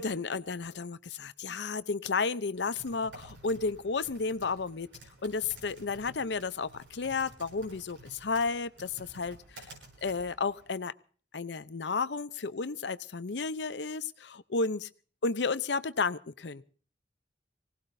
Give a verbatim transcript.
Dann und dann hat er mal gesagt: „Ja, den Kleinen, den lassen wir und den Großen nehmen wir aber mit.“ Und das d dann hat er mir das auch erklärt, warum, wieso, weshalb, dass das halt, äh, auch eine eine Nahrung für uns als Familie ist und und wir uns ja bedanken können.